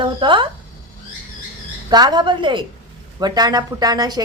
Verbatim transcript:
होतं का घाबरले? वटाणा फुटाणा